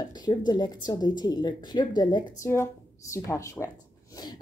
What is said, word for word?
Club de lecture des thés. Le club de lecture, super chouette.